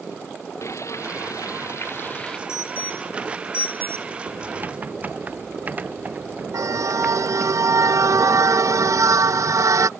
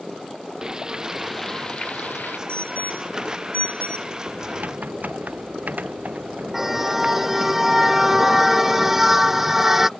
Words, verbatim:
(no speech)